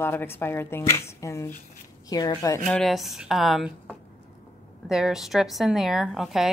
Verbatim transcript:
A lot of expired things in here, but notice um, there's strips in there, okay?